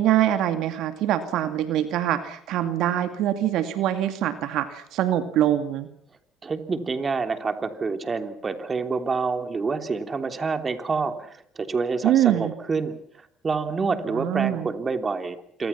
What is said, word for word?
ง่ายอะไรไหมคะที่แบบฟาร์มเล็กๆอะค่ะทำได้เพื่อที่จะช่วยให้สัตว์อะค่ะสงบลงเทคนิคง่ายๆนะครับก็คือเช่นเปิดเพลงเบาๆหรือว่าเสียงธรรมชาติในคอกจะช่วยให้อืสัตว์สมงบขึ้นลองนวดหรือว่าแปรงขนอ๋อบ่อยๆโดย